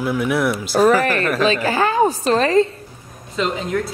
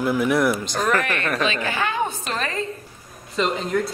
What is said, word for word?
M and M's. Right, like how, Sway? So, and you're